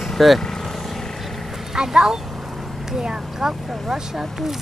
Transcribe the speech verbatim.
Okay. I know they are got the Russia